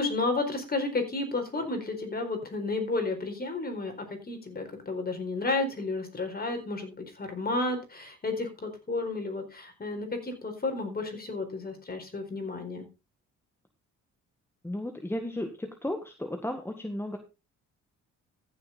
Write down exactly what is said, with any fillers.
Слушай, ну а вот расскажи, какие платформы для тебя вот наиболее приемлемые, а какие тебе как-то вот даже не нравятся или раздражают? Может быть, формат этих платформ или вот, э, на каких платформах больше всего ты заостряешь свое внимание? Ну вот я вижу "Тикток", что вот там очень много